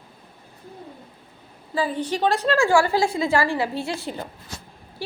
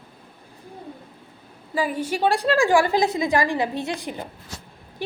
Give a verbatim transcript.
না হিসি করেছিলে না জল ফেলেছিলে জানি না, ভিজেছিল।